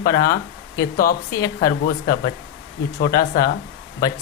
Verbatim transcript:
पढ़ा कि तौपसी एक खरगोश का बच, छोटा सा बच्चा